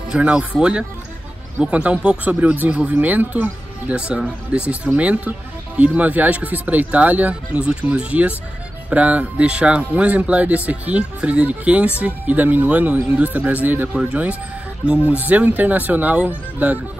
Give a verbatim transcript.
Jornal Folha. Vou contar um pouco sobre o desenvolvimento dessa, desse instrumento e de uma viagem que eu fiz para a Itália nos últimos dias, para deixar um exemplar desse aqui, Frederiquense e da Minuano, Indústria Brasileira de Acordeões, no Museu Internacional da